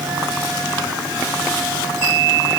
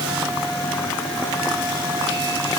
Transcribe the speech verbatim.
(no speech)